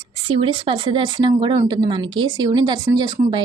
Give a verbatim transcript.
శివుడి స్పర్శ దర్శనం కూడా ఉంటుంది మనకి. శివుని దర్శనం చేసుకుని బయట